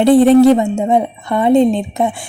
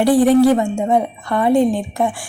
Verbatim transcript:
இறங்கி வந்தவள் ஹாலில் நிற்க